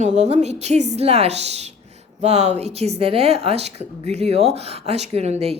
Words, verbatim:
olalım. İkizler. Vav, ikizlere aşk gülüyor. Aşk yönünde